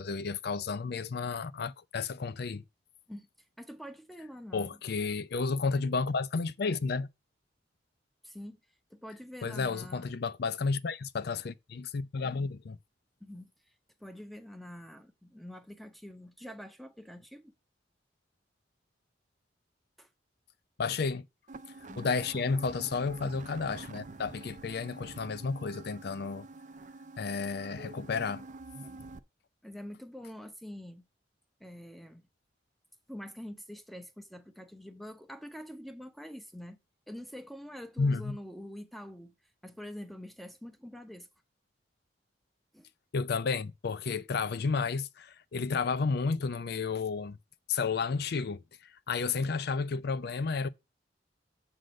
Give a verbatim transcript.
eu iria ficar usando mesmo a- a- essa conta aí. Hum. Mas tu pode ver lá na. Porque eu uso conta de banco basicamente pra isso, né? Sim, tu pode ver Pois lá é, eu uso conta na. de banco basicamente pra isso, pra transferir Pix e pagar boleto. Uhum. Tu pode ver lá na, no aplicativo. Tu já baixou o aplicativo? Baixei. O da S M falta só eu fazer o cadastro, né? Da PicPay ainda continua a mesma coisa, tentando é, recuperar. Mas é muito bom, assim, é, por mais que a gente se estresse com esses aplicativos de banco, aplicativo de banco é isso, né? Eu não sei como era tu Uhum. usando o Itaú, mas, por exemplo, eu me estresso muito com o Bradesco. Eu também, porque trava demais. Ele travava muito no meu celular antigo. Aí eu sempre achava que o problema era